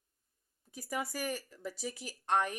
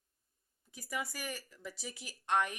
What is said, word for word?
किस तरह से बच्चे की आई